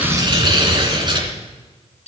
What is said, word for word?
(no speech)